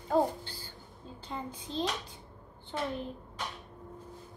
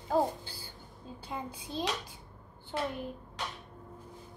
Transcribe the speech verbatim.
Oops, you can't see it? Sorry.